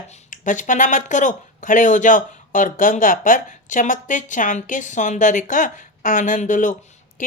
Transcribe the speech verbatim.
बचपना मत करो, खड़े हो जाओ और गंगा पर चमकते चांद के सौंदर्य का आनंद लो।